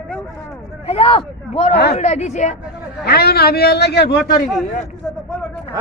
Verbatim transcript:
Hello, boro already dice. Ayo na, ami Allah ke vote tari ni.